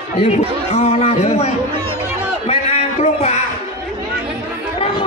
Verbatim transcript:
Oh laku main angklung pak.